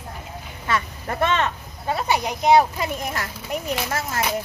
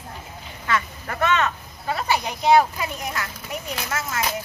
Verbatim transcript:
ค่ะแล้วก็แล้วก็ใส่ใยแก้วแค่นี้เองค่ะไม่มีอะไรมากมายเลย